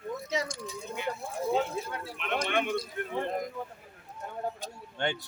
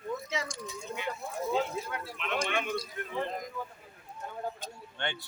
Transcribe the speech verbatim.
right